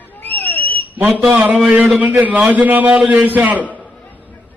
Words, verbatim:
మొత్తం అరవై ఏడు మంది రాజీనామాలు చేశారు.